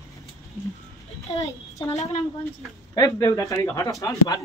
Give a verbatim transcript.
ए भाई चैनल का नाम कौन सी है? ए बेहुदा कहीं हट सान बात